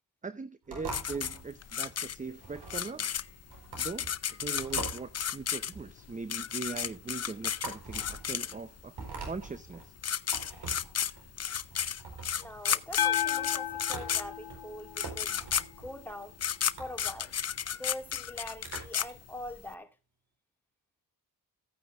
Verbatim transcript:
I think it is it's that's a safe bet for now. Though who knows what future holds? Maybe A I will develop something akin of a consciousness. Now, that's a philosophical rabbit hole we could go down for a while. The singularity and all that.